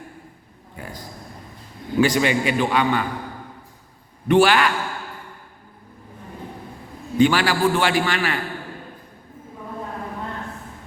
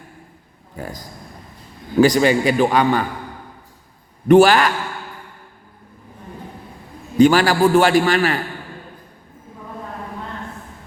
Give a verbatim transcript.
Yes. Geus bengke doa mah. Dua. Di mana Bu dua di mana?